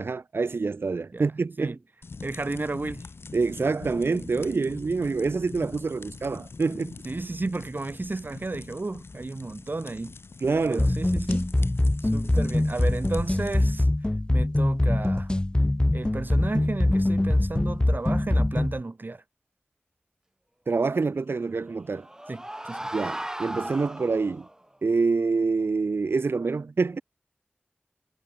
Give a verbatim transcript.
Ajá, ahí sí ya está ya. Ya, sí. El jardinero Will. Exactamente, oye, es bien, amigo. Esa sí te la puse rebuscada. Sí, sí, sí, porque como dijiste extranjera, dije, uh, hay un montón ahí. Claro. Pero sí, sí, sí. Súper bien. A ver, entonces me toca. El personaje en el que estoy pensando trabaja en la planta nuclear. Trabaja en la planta nuclear como tal. Sí, sí, sí. Ya, y empecemos por ahí. Eh, ¿es el Homero?